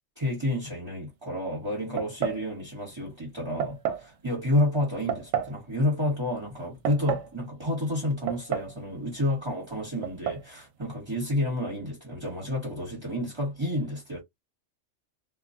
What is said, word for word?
経験者いないから、バイオリンから教えるようにしますよって言ったら、いや、ビオラパートはいいんですって。なんかビオラパートは、なんか、部と、なんかパートとしての楽しさや、その内輪感を楽しむんで、なんか技術的なものはいいんですって。じゃあ間違ったことを教えてもいいんですか？いいんですって。